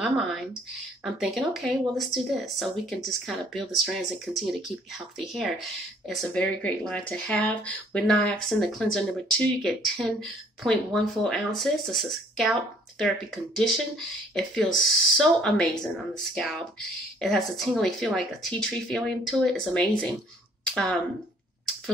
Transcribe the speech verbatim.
my mind, I'm thinking, okay, well, let's do this. So we can just kind of build the strands and continue to keep healthy hair. It's a very great line to have. With Nioxin, the cleanser number two, you get ten point one four ounces. This is a scalp therapy condition. It feels so amazing on the scalp. It has a tingly feel, like a tea tree feeling to it. It's amazing. Um,